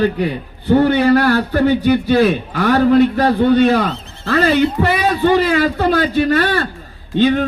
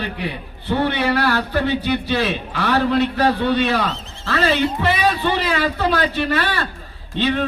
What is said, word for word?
சூரியனை அஸ்தமிச்சிருச்சு, ஆறு மணிக்கு தான் சூரியன். ஆனா இப்பயே சூரியன் அஸ்தமாச்சுன்னா இது